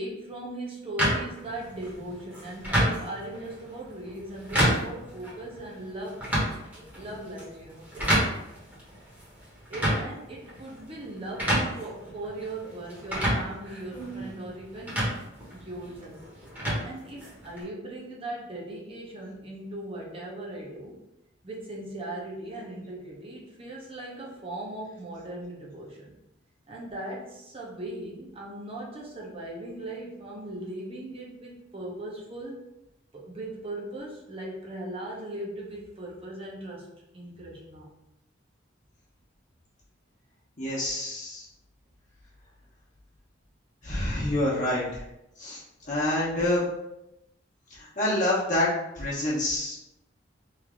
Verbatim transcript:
take from his story is that devotion, and hikes aren't just about reason, they're about focus and love, love life, you know. It, and it could be love for, for your work, your family, your friend, or even yourself. And if I bring that dedication into whatever I do with sincerity and integrity, it feels like a form of modern devotion. And that's a way I'm not just surviving life, I'm living it with purposeful with purpose, like Prahlad lived with purpose and trust in Krishna. Yes, you are right. And uh, I love that presence